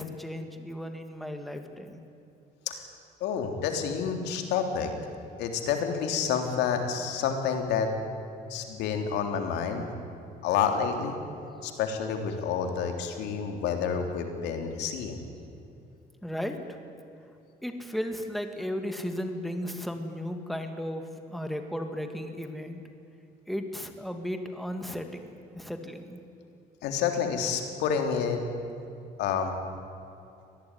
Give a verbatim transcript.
change even in my lifetime? Oh, that's a huge topic. It's definitely something something that's been on my mind a lot lately, especially with all the extreme weather we've been seeing. Right? It feels like every season brings some new kind of uh, record breaking event. It's a bit unsettling. Settling. And settling is putting it um,